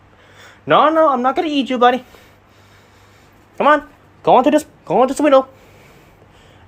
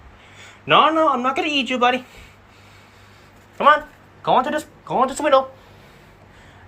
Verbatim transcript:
No, no, I'm not gonna eat you, buddy. Come on, go on to this, go on to this window.